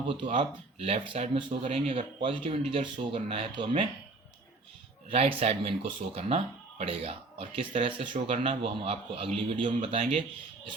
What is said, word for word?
हो तो आप लेफ्ट साइड में शो करेंगे, अगर पॉजिटिव इंटीजर शो करना है तो हमें राइट साइड में इनको शो करना पड़ेगा। और किस तरह से शो करना है वो हम आपको अगली वीडियो में बताएंगे।